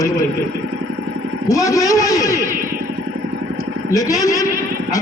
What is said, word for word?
हुआ तो ये लेकिन